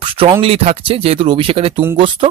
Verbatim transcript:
Strongly থাকছে যেহেতু রবি সেখানে তুঙ্গস্থ।